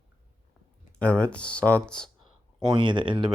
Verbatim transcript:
Evet, saat on yedi elli beş.